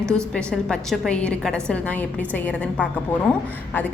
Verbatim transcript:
தூ ஸ்பெஷல் பச்சை பயிறு கடைசல் தான் எப்படி செய்கிறதுன்னு பார்க்க போகிறோம். அதுக்கு